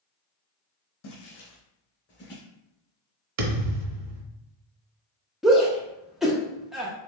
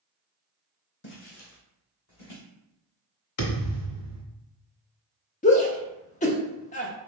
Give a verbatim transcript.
(no speech)